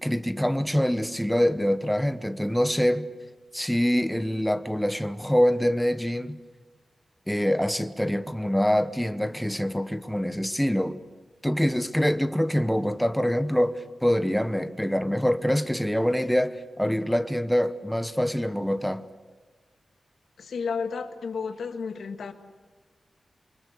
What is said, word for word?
critica mucho el estilo de, de otra gente. Entonces no sé si el- la población joven de Medellín eh, aceptaría como una tienda que se enfoque como en ese estilo. ¿Tú qué dices? Cre- Yo creo que en Bogotá, por ejemplo, podría me- pegar mejor. ¿Crees que sería buena idea abrir la tienda más fácil en Bogotá? Sí, la verdad, en Bogotá es muy rentable.